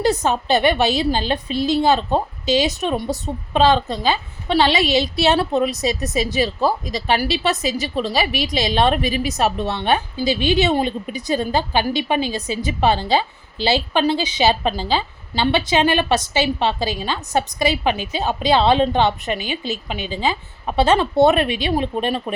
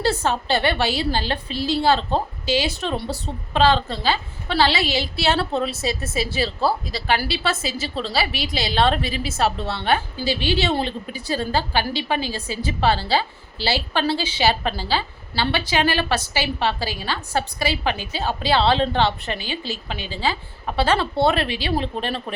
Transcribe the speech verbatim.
ரெண்டு சாப்பிட்டாவே வயிறு நல்ல ஃபில்லிங்காக இருக்கும், டேஸ்ட்டும் ரொம்ப சூப்பராக இருக்குங்க. இப்போ நல்ல ஹெல்த்தியான பொருள் சேர்த்து செஞ்சுருக்கோம். இதை கண்டிப்பாக செஞ்சு கொடுங்க, வீட்டில் எல்லோரும் விரும்பி சாப்பிடுவாங்க. இந்த வீடியோ உங்களுக்கு பிடிச்சிருந்தால் கண்டிப்பாக நீங்கள் செஞ்சு பாருங்கள். லைக் பண்ணுங்கள், ஷேர் பண்ணுங்கள். நம்ம சேனலை ஃபஸ்ட் டைம் பார்க்குறீங்கன்னா சப்ஸ்கிரைப் பண்ணிவிட்டு அப்படியே ஆல்ன்ற ஆப்ஷனையும் கிளிக் பண்ணிவிடுங்க. அப்போ தான் நான் போடுற வீடியோ உங்களுக்கு உடனுக்குடன்